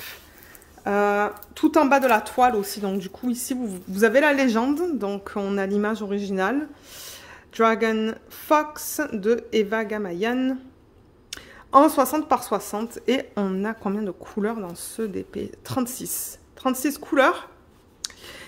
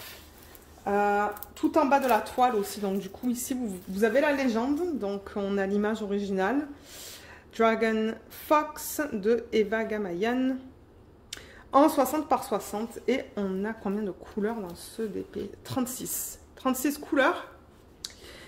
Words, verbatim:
Euh, tout en bas de la toile aussi, donc du coup ici vous, vous avez la légende, donc on a l'image originale. Dragon Fox de Eva Gamayan en soixante par soixante, et on a combien de couleurs dans ce D P? trente-six. trente-six couleurs.